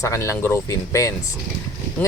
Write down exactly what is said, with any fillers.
sa kanilang grow pin pens.